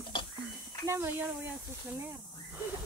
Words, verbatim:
No, yo lo voy a sostener.